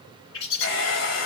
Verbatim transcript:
(no speech)